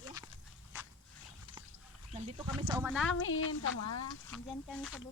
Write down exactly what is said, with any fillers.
Nandito kami sa uma namin, kama. Nandiyan kami sa